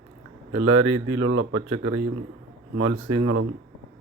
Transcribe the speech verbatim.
എല്ലാ രീതിയിലുള്ള പച്ചക്കറിയും മത്സ്യങ്ങളും